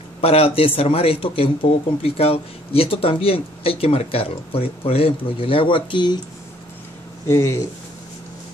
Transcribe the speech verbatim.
para desarmar esto, que es un poco complicado. Y esto también hay que marcarlo. Por, por ejemplo, yo le hago aquí, eh,